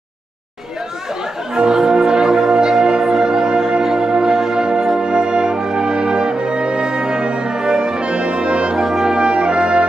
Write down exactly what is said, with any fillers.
(no speech)